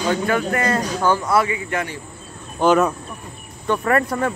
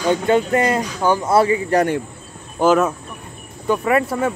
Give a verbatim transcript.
और चलते हैं हम आगे की जानिब। और तो फ्रेंड्स हमें